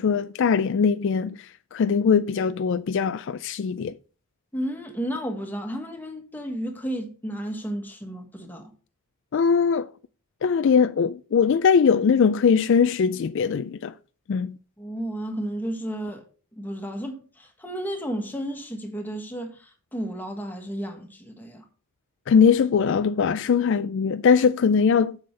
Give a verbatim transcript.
说大连那边肯定会比较多，比较好吃一点。嗯，那我不知道，他们那边的鱼可以拿来生吃吗？不知道。嗯，大连我我应该有那种可以生食级别的鱼的。嗯。哦，那可能就是不知道是他们那种生食级别的是捕捞的还是养殖的呀？肯定是捕捞的吧，深海鱼，但是可能要